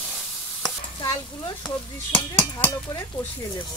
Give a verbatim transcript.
চালগুলো সবজির সঙ্গে ভালো করে কষিয়ে নেব।